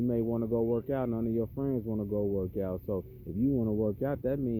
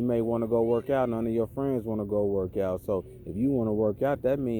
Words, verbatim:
You may want to go work out, none of your friends want to go work out. So if you want to work out, that means